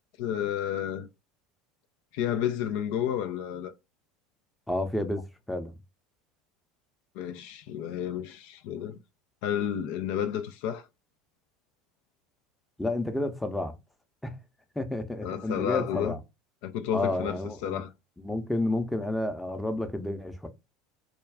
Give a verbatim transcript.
آه، فيها بذر من جوه ولا لا؟ اه فيها بذر فعلا. ماشي، يبقى هي مش كده. هل النبات ده تفاح؟ لا انت كده اتسرعت. انا انت كده اتسرعت صح؟ اتسرعت. انا كنت واثق في اه نفسي يعني الصراحة. ممكن ممكن انا اقرب لك الدنيا شويه.